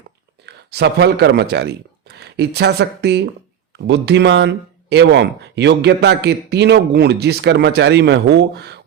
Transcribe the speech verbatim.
सफल कर्मचारी। इच्छा शक्ति, बुद्धिमान एवं योग्यता के तीनों गुण जिस कर्मचारी में हो